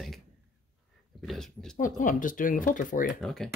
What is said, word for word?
think. We just, just well, no, I'm just doing the filter for you. Okay.